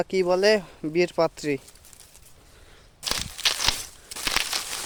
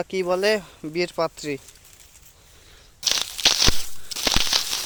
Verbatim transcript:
কি বলে বিয়ের পাত্রী।